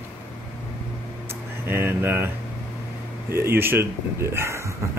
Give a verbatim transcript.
And uh, you should